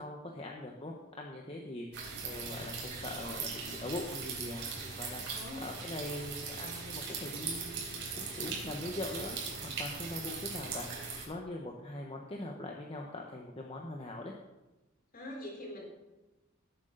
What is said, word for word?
sao có thể ăn được, đúng không? Ăn như thế thì gọi là không sợ gọi là bị đau bụng gì gì à. Và là ở cái này ăn một cái thể đi cũng làm với rượu nữa, hoàn toàn không đau bụng chút nào cả. Nó như một hai món kết hợp lại với nhau tạo thành một cái món hoàn hảo đấy. À, vậy thì mình